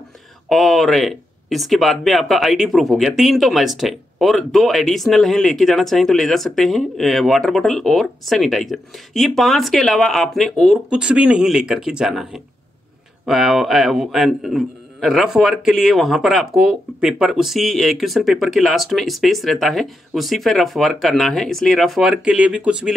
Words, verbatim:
और इसके बाद में आपका आईडी प्रूफ हो गया, तीन तो मस्ट है, और दो एडिशनल हैं, लेके जाना चाहें तो ले जा सकते हैं, वाटर बोतल और सैनिटाइजर। ये पांच के अलावा आपने और कुछ भी नहीं लेकर के जाना है। रफ वर्क के लिए वहां पर आपको पेपर, उसी क्वेश्चन पेपर के लास्ट में स्पेस रहता है, उसी पे रफ वर्क करना है, इसलिए रफ वर्क के लिए भी कुछ भी